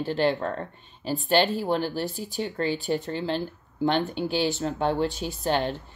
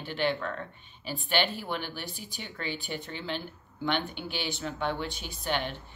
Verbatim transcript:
it over. Instead, he wanted Lucy to agree to a three-month engagement by which he said